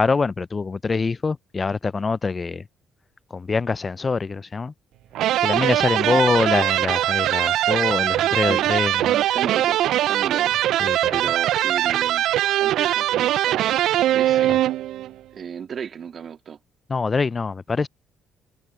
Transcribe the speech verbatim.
bueno, pero tuvo como tres hijos y ahora está con otra que, con Bianca Censori, creo que se llama. Que la mina sale en bolas, en la, en la, en la entrega del tren. Sí, eh, Drake nunca me gustó. No, Drake no, me parece